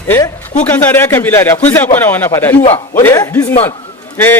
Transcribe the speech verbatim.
Eh, ku kaza da kabila da kun sa kuna wannan fada. Eh, this man. Eh